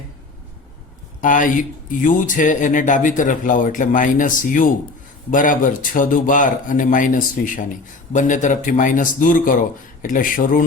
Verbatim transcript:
આ યુ છે એને ડાબી તરફ લાવો એટલે માઇનસ યુ બરાબર છ દુ બાર અને માઇનસ નિશાની બંને તરફથી માઇનસ દૂર કરો એટલે શરૂ